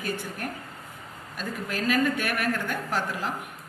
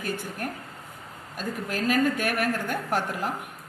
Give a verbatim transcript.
வச்சுருக்கேன். அதுக்கு இப்போ என்னென்ன தேவைங்கிறத பார்த்துடலாம்.